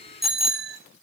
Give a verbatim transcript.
(no speech)